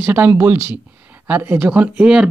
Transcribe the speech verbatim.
সেটা আমি বলছি। আর যখন এ আর